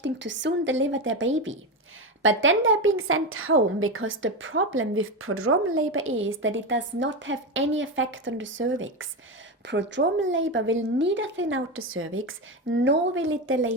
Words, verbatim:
to soon deliver their baby. But then they're being sent home because the problem with prodromal labor is that it does not have any effect on the cervix. Prodromal labor will neither thin out the cervix nor will it delay